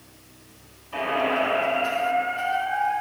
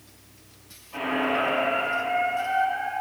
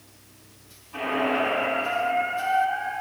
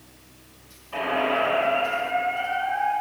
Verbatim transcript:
(no speech)